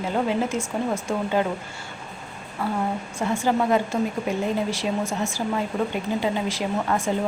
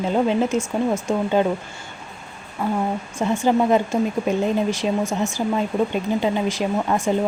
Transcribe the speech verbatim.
నెలలో వెన్న తీసుకొని వస్తూ ఉంటాడు. సహస్రమ్మ గారితో మీకు పెళ్ళైన విషయము, సహస్రమ్మ ఇప్పుడు ప్రెగ్నెంట్ అన్న విషయము, అసలు